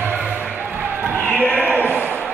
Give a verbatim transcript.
Yes!